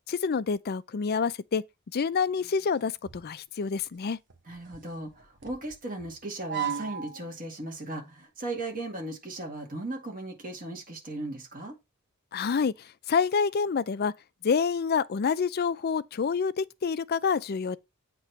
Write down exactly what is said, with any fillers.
地図のデータを組み合わせて柔軟に指示を出すことが必要ですね。なるほど。オーケストラの指揮者はサインで調整しますが、災害現場の指揮者はどんなコミュニケーションを意識しているんですか？はい。災害現場では全員が同じ情報を共有できているかが重要